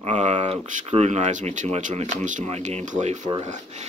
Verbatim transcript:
uh, scrutinize me too much when it comes to my gameplay for uh,